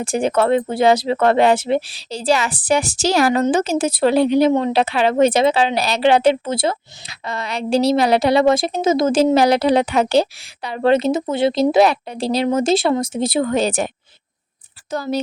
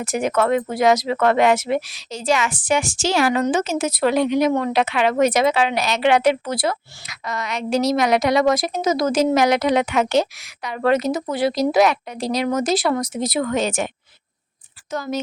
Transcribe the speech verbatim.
হচ্ছে যে কবে পুজো আসবে কবে আসবে। এই যে আসছে আসছি আনন্দ, কিন্তু চলে গেলে মনটা খারাপ হয়ে যাবে, কারণ এক রাতের পুজো, একদিনই মেলা ঠেলা বসে, কিন্তু দুদিন মেলা ঠেলা থাকে, তারপরে কিন্তু পুজো কিন্তু একটা দিনের মধ্যেই সমস্ত কিছু হয়ে যায়। তো আমি